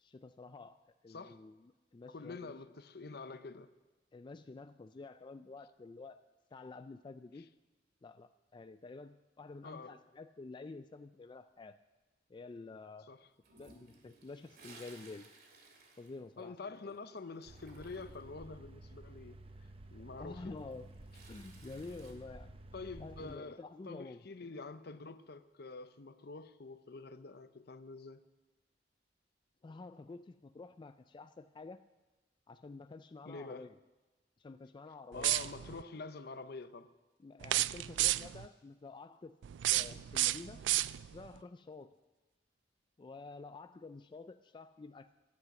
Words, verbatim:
الشتاء صراحة صح. المشي كلنا هناك، متفقين على كده. المشي هناك فظيع كمان، بوقت الوقت الساعة اللي قبل الفجر دي. لا لا يعني تقريبا واحدة من أمتع اه الحاجات اللي أي إنسان ممكن يعملها في حياته، هي ال- صح. تتمشى في اسكندرية بالليل. فظيعة آه، انت صراحة. عارف ان انا اصلا من اسكندريه، فالوضع بالنسبه لي معروف يعني. آه جميل والله. طيب عارف إن بتبقى آه، حظوظ طب احكي عموما. لي عن تجربتك آه، في مطروح وفي الغردقه، كانت عامله ازاي؟ صراحة تجربتي في مطروح ما كانتش أحسن حاجة، عشان ما كانش معانا ليه بقى؟ عربية. عشان ما كانش معانا عربية. اه مطروح لازم عربيه طبعا. م- يعني مشكلة مطروح مثلا إنك لو قعدت في في المدينة مش هتعرف تروح الشواطئ، ولو قعدت جنب الشواطئ مش هتعرف تجيب أكل.